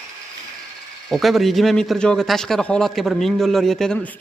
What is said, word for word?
Oka bir yigirma metr joyga tashqari holatga bir ming dollar yetadimi?